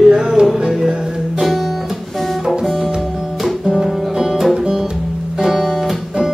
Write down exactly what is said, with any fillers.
(no speech)